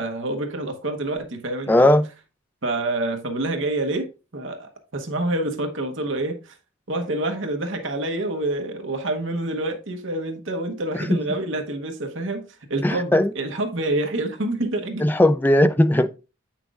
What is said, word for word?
هو بيكره الافكار دلوقتي، فاهم انت؟ اه. ف... فبقول لها جايه ليه؟ ف... فاسمعها وهي بتفكر، قلت له ايه، رحت الواحد وضحك عليا و... وحامل منه دلوقتي، فاهم انت؟ وانت الوحيد الغبي اللي هتلبسها، فاهم؟ الحب الحب يا يحيى، الحب اللي رجع. الحب يعني.